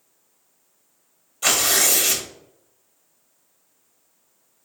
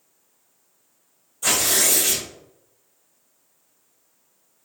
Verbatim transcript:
(no speech)